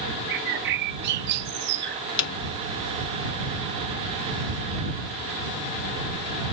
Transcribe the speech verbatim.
(no speech)